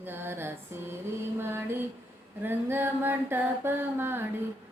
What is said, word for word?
ರಂಗರ ಸೇರಿ ಮಾಡಿ ರಂಗ ಮಂಟಪ ಮಾಡಿ